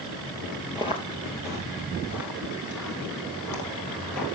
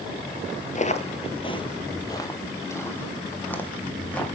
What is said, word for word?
(no speech)